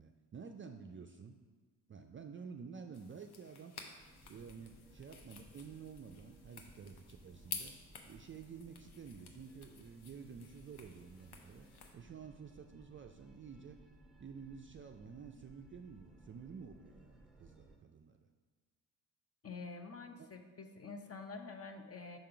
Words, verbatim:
Nereden biliyorsun? Ben, ben de onu diyorum. Nereden? Belki adam yani şey yapmadan, emin olmadan her iki tarafı içerisinde şeye girmek istemiyor. Çünkü geri dönüşü zor oluyor. Yani. E şu an fırsatımız varsa iyice birbirimizi şey almayın. Yani sömürge mi bu? Sömürü mü oluyor kızlara, kadınlara? E, maalesef biz insanlar hemen e,